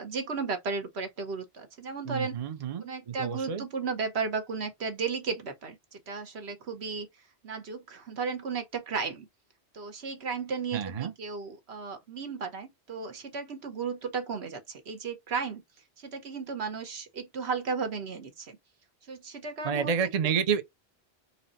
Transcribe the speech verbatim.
যেকোনো ব্যাপারের উপর একটা গুরুত্ব আছে। যেমন হুম, ধরেন হুম, হুম। কোন জি, একটা অবশ্যই। গুরুত্বপূর্ণ ব্যাপার বা কোন একটা ডেলিকেট ব্যাপার যেটা আসলে খুবই নাজুক। ধরেন কোন একটা ক্রাইম। তো সেই ক্রাইমটা নিয়ে হ্যাঁ, যদি হ্যাঁ। কেউ আ মিম বানায় তো সেটার কিন্তু গুরুত্বটা কমে যাচ্ছে। এই যে ক্রাইম সেটাকে কিন্তু মানুষ একটু হালকাভাবে নিয়ে নিচ্ছে। সো সেটার মানে কারণে এটাকে হচ্ছে একটা কি নেগেটিভ